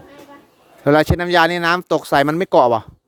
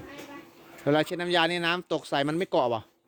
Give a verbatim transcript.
เวลาเช็ดน้ำยานี่น้ำตกใส่มันไม่เกาะป่ะ